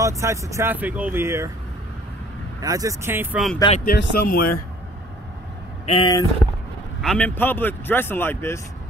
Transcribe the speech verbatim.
All types of traffic over here. And I just came from back there somewhere. And I'm in public dressing like this.